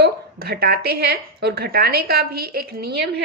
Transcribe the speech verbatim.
घटाते हैं और घटाने का भी एक नियम है।